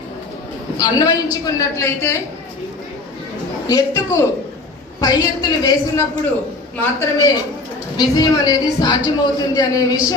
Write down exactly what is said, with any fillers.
అన్వయించుకున్నట్లయితే ఎత్తుకు పై ఎత్తులు వేసినప్పుడు మాత్రమే విజయం అనేది సాధ్యమవుతుంది అనే విషయం